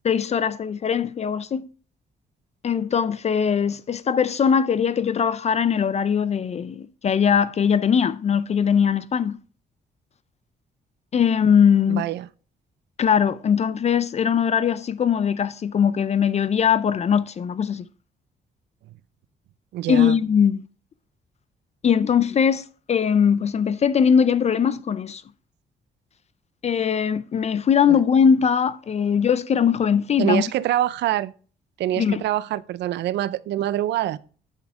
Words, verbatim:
seis horas de diferencia o así. Entonces, esta persona quería que yo trabajara en el horario de, que, ella, que ella tenía, no el que yo tenía en España. Em, Vaya. Claro, entonces era un horario así como de casi como que de mediodía por la noche, una cosa así. Ya. Y, y entonces, em, pues empecé teniendo ya problemas con eso. Eh, me fui dando cuenta, eh, yo es que era muy jovencita. Tenías que trabajar, tenías que Dime. trabajar, perdona, de, mad- de madrugada.